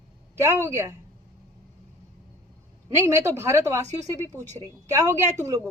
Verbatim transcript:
क्या हो गया है? नहीं, मैं तो भारतवासियों से भी पूछ रही हूँ, क्या हो गया है तुम लोगों